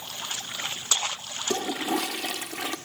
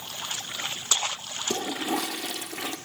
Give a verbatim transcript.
(no speech)